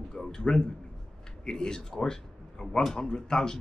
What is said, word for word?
go to rent with me. It is, of course, a one hundred thousand